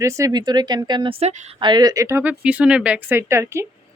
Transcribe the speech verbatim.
ড্রেসের ভিতরে can can আছে আর এটা হবে পিছনের ব্যাক সাইডটা আর কি।